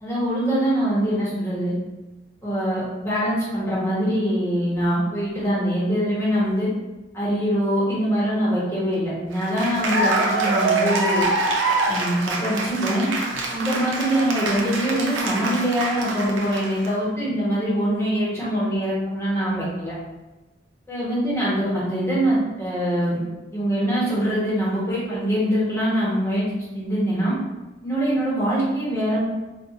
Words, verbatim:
அதான் ஒழுங்கா தான் நான் வந்து என்ன சொல்றது? அ பேலன்ஸ் பண்ற மாதிரி நான் போயிட்டு தான் இருந்தேன். எந்த இதுலயுமே நான் வந்து அரியரோ, இந்த மாரிலாம் நான் வைக்கவே இல்ல. என்னதான் நான் வந்து வாழ்க்கையில வந்து ம் படிச்சுட்டேன். இந்த மாதிரி நான் எதுவுமே வந்து சமநிலையா நான் கொண்டு போறேனே தவிர்த்து, இந்த மாதிரி ஒண்ணு ஏற்றம், ஒண்ணு இறக்கம்லாம் நான் வைக்கல. இப்ப வந்து நான் அந்த மத்த இத நான் அ இவங்க என்ன சொல்றது? நம்ம போய் பங்கேந்திருக்கலாம் நான் முயற்சி செஞ்சிருந்தேன்னா, இன்னொன்னு என்னோட வாழ்க்கையே வேற